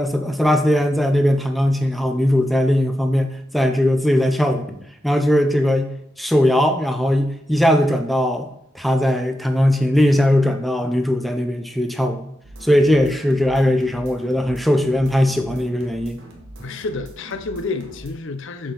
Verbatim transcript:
塞塞巴斯蒂安在那边弹钢琴，然后女主在另一个方面在这个自己在跳舞，然后就是这个手摇，然后一一下子转到他在弹钢琴，另一下又转到女主在那边去跳舞，所以这也是这个《爱乐之城》我觉得很受学院派喜欢的一个原因。是的，他这部电影其实是他是